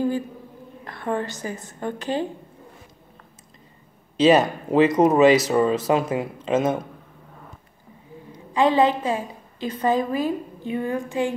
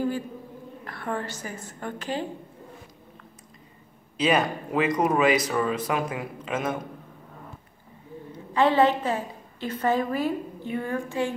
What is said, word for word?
with horses, okay? Yeah, we could race or something, I don't know. I like that. If I win, you will take